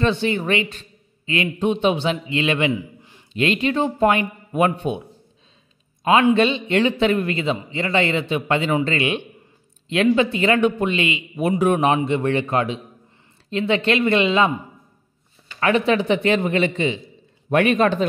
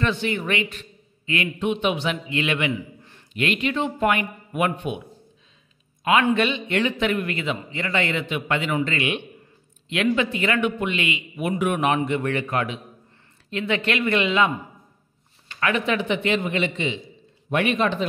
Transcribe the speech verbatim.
literacy rate in two thousand eleven eighty-two point one four. ஆண்கள் எழுத்தறிவு விகிதம் இரண்டாயிரத்து பதினொன்றில் எண்பத்தி இரண்டு புள்ளி ஒன்று நான்கு விழுக்காடு. இந்த கேள்விகள் எல்லாம் அடுத்தடுத்த தேர்வுகளுக்கு வழிகாட்டுதல்